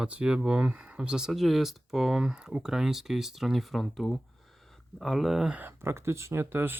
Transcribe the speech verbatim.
Bo w zasadzie jest po ukraińskiej stronie frontu, ale praktycznie też